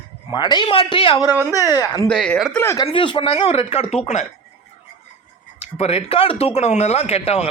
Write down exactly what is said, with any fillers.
மடை மாற்றி அவரை வந்து அந்த இடத்துல கன்ஃபியூஸ் பண்ணாங்க, அவர் ரெட் கார்டு தூக்குனார். இப்போ ரெட் கார்டு தூக்குனவங்கெல்லாம் கெட்டவங்க.